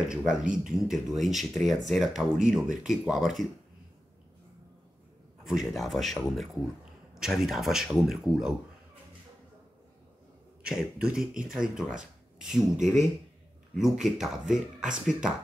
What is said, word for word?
a giocare lì l'Inter doveva vincere tre a zero a tavolino, perché qua la partita... Ma voi c'avete la fascia come il culo, cioè avete la fascia come il culo, oh. Cioè dovete entrare dentro casa, chiudere, lucchettare, aspettare